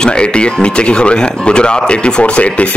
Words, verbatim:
अट्ठासी नीचे की खबरें हैं। गुजरात चौरासी से छियासी,